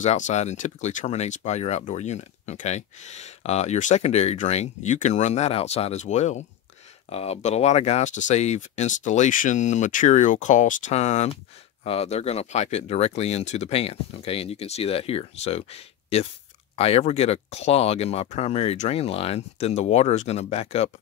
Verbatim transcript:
outside and typically terminates by your outdoor unit. Okay, uh, your secondary drain, you can run that outside as well. Uh, but a lot of guys, to save installation, material cost, time, uh, they're going to pipe it directly into the pan. Okay, and you can see that here. So if I ever get a clog in my primary drain line, then the water is going to back up